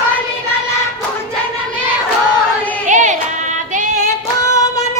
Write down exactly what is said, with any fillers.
होली वाला पूजन में होली ए राधे को मन